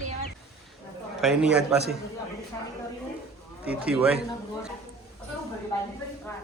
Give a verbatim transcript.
કઈ નહીં આજ પાછી તિથિ હોય